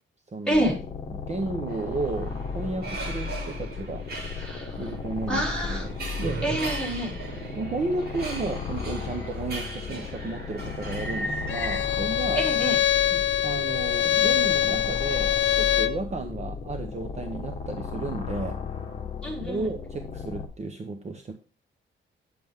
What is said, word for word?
そのええ。言語を翻訳する人たちがいると思うんですよ。で、ええええ。翻訳はもう本当にちゃんと翻訳としての資格持ってる方がやるんですが、これがええあのゲームの中でちょっと違和感がある状態になったりするんで、うんそれうん。をチェックするっていう仕事をして